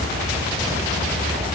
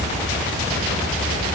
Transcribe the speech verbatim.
(no speech)